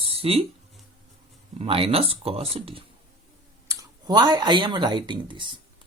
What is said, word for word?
C minus cos D. Why I am writing this?